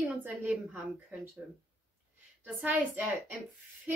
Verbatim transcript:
in unser Leben haben könnte. Das heißt, er empfindet